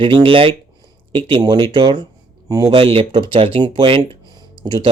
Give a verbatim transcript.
reading light, একটি monitor, mobile laptop charging point, জুতা